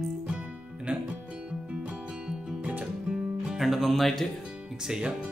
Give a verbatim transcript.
പിന്നെ കെച്ചപ്പ് രണ്ടും നന്നായിട്ട് മിക്സ് ചെയ്യുക.